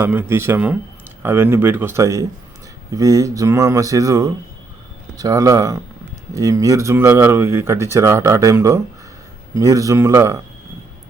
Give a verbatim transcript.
మేము తీసాము, అవన్నీ బయటకు వస్తాయి. ఇవి జుమ్మా మసీదు చాలా ఈ మీర్ జుమ్లా గారు కట్టించారు ఆ టైంలో. మీర్ జుమ్లా